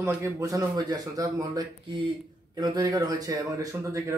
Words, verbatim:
তোমাকে বোঝানো হবে যে আসলে জাত মহল্লা কি কেন তৈরি করা হয়েছে এবং এর সৌন্দর্য